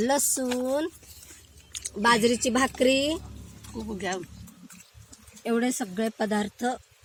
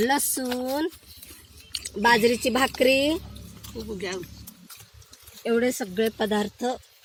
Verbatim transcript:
लसूण, बाजरीची भाकरी, एवढे सगळे पदार्थ